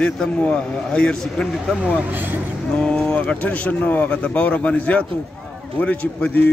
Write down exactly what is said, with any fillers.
تم هایر سیکنډ تم نو هغه ټنشن نو هغه د باور باندې زیاتو ولې چې په دې